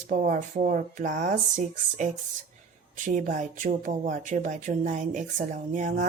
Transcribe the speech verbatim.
power four plus six x three by two power three by two nine x alo nia nga